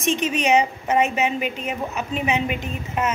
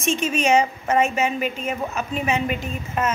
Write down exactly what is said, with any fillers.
किसी की भी है, पराई बहन बेटी है, वो अपनी बहन बेटी की तरह